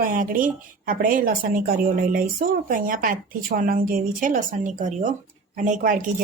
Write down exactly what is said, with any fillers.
અહીંયા આગળ આપણે લસણની કરીઓ લઈ લઈશું. તો અહીંયા પાંચથી છ નંગ જેવી છે લસણની કરીઓ અને એક વાડકી